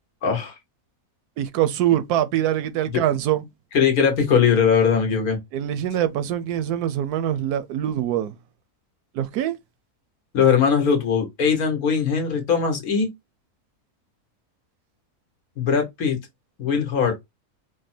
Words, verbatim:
Ah, Pisco Sur, papi, dale que te yo alcanzo. creí que era pisco libre, la verdad, me equivoqué. En Leyenda de Pasión, ¿quiénes son los hermanos La- Ludwig? ¿Los qué? Los hermanos Ludwig, Aidan, Gwyn, Henry, Thomas y Brad Pitt, Will Hurt.